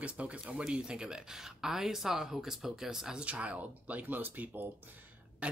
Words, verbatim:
Hocus Pocus, and what do you think of it? I saw Hocus Pocus as a child, like most people,